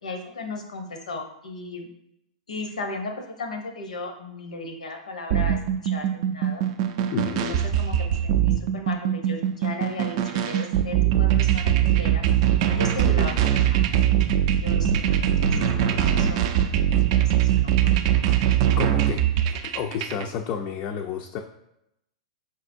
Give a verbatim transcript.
Y ahí fue que nos confesó, y y sabiendo perfectamente que yo ni le dirigía la palabra a ese muchacho ni nada. Ujú. Entonces, como que me sentí supermal, porque yo ya le había dicho que yo sé el tipo de persona que él era, yo sé que lo va a perdonar. Yo lo sé. Entonces, eso me decepcionó un montón. Como que o quizás a tu amiga le gusta